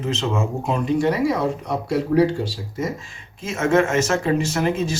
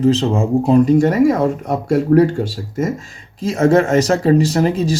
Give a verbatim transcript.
जो स्वभाव को काउंटिंग करेंगे और आप कैलकुलेट कर सकते हैं कि अगर ऐसा कंडीशन है कि जिस